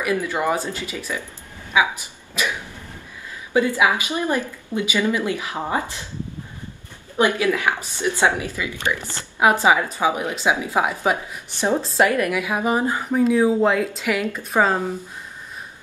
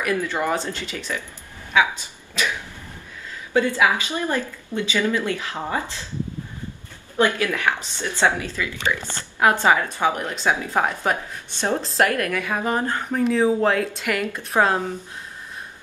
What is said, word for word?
in the drawers and she takes it out. But it's actually like legitimately hot. Like in the house, it's seventy-three degrees. Outside, it's probably like seventy-five, but so exciting. I have on my new white tank from